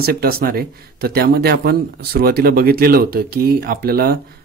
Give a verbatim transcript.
Concept असणार आहे. तर त्यामध्ये आपण सुरुवातीला बघितलेलं होतं की आपल्याला